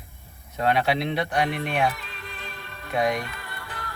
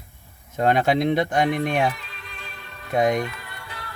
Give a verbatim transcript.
So nakanindot ani niya kay